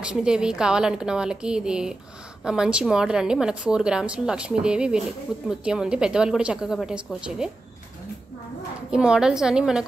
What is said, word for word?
లక్ష్మీదేవి కావాలనుకున్న వాళ్ళకి ఇది మంచి మోడల్ అండి. మనకు ఫోర్ గ్రామ్స్లో లక్ష్మీదేవి ముత్యం ఉంది. పెద్దవాళ్ళు కూడా చక్కగా పెట్టేసుకోవచ్చు. ఇది ఈ మోడల్స్ అన్ని మనకు